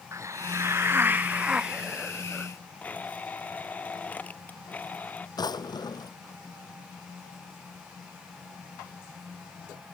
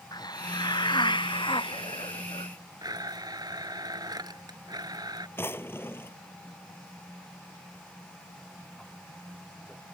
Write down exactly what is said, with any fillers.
(no speech)